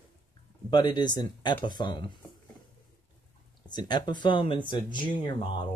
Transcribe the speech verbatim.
but it is an Epiphone. It's an Epiphone, and it's a junior model.